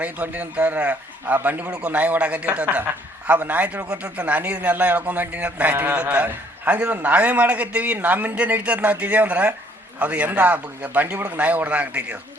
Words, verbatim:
ರೈತ ಹೊಂಟಿನಂತಾರ ಆ ಬಂಡಿ ಬಿಡ್ಕೊ ನಾಯಿ ಓಡಾಕತ್ತಿರ್ತದ ಆ ನಾಯಿ ತಿಳ್ಕೊತ ನಾನೀರ್ನೆಲ್ಲ ಹೇಳ್ಕೊಂಡು ಹೊಂಟಿನ ಅಂತ ನಾಯಿ ತಿಳಿದತ್ತ ಹಂಗಿದ್ರು ನಾವೇ ಮಾಡಕತ್ತೀವಿ ನಮ್ಮಿಂದ ನಡೀತದ ನಾವು ತಿದೇವಂದ್ರೆ ಅದು ಎಂದ ಬಂಡಿ ಬಿಡಕ್ಕೆ ನಾಯಿ ಹೊಡೆದಾಗ್ತೈತಿ ಅದು.